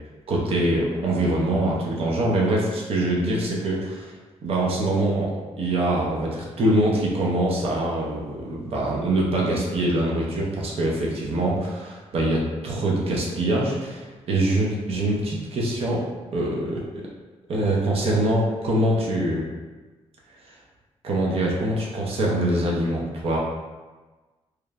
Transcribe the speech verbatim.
côté environnement, un truc dans le genre. Mais bref, ce que je veux dire, c'est que bah, en ce moment, il y a, on va dire, tout le monde qui commence à euh, bah, ne pas gaspiller de la nourriture parce qu'effectivement, bah, il y a trop de gaspillage. Et je- j'ai une petite question euh, euh, concernant comment tu, comment dire, comment tu conserves les aliments, toi.